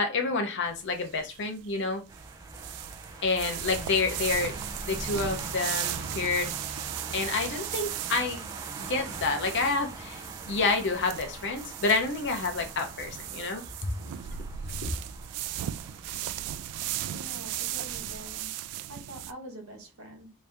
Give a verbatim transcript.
Everyone has like a best friend, you know, and like they're they're the two of them paired, and I don't think I get that. Like I have, yeah, I do have best friends, but I don't think I have like a person, you know. I thought I was a best friend.